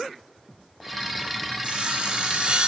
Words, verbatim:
(no speech)